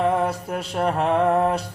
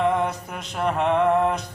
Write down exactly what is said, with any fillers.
Shahastra